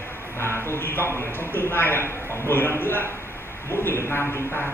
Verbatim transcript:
Và tôi hy vọng là trong tương lai, khoảng mười năm nữa, mỗi người Việt Nam chúng ta